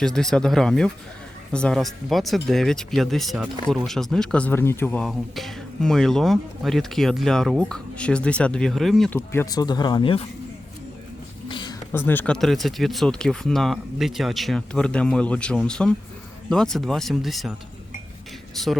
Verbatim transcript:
шістдесят грамів. Зараз двадцять дев'ять п'ятдесят. Хороша знижка, зверніть увагу. Мило рідке для рук. шістдесят дві гривні, тут п'ятсот грамів. Знижка тридцять відсотків на дитяче тверде мило Джонсон. двадцять два сімдесят.